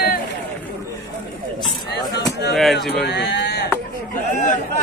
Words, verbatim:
जी